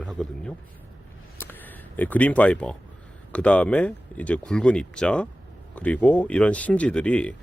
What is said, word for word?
하거든요. 예, 그린 파이버, 그 다음에 이제 굵은 입자, 그리고 이런 심지들이